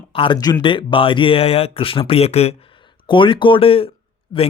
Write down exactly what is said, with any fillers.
അർജുൻ്റെ ഭാര്യയായ കൃഷ്ണപ്രിയക്ക് കോഴിക്കോട്